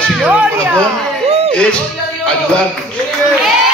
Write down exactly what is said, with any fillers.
Gloria. Es ayudarnos.